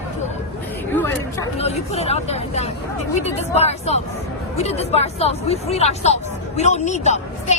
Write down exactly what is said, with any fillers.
You, no, you put it out there that we did this by ourselves. We did this by ourselves. We freed ourselves. We don't need them. Stay